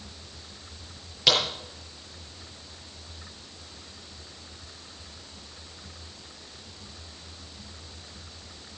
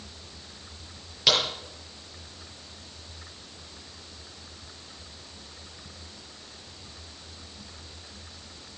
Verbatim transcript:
(no speech)